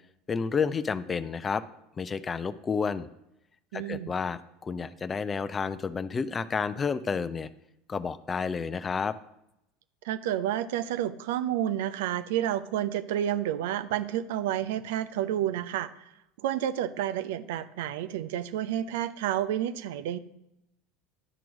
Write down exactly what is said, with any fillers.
เป็นเรื่องที่จำเป็นนะครับไม่ใช่การรบกวนอืถ้าเกิดว่ามคุณอยากจะได้แนวทางจดบันทึกอาการเพิ่มเติมเนี่ยก็บอกได้เลยนะครับ ถ้าเกิดว่าจะสรุปข้อมูลนะคะที่เราควรจะเตรียมหรือว่าบันทึกเอาไว้ให้แพทย์เขาดูนะคะควรจะจดรายละเอียดแบบไหนถึงจะช่วยให้แพทย์เขาวินิจฉัยได้